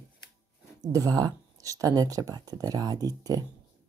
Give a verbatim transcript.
Dva, šta ne trebate da radite.